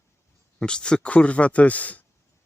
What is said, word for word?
Znaczy, co kurwa to jest...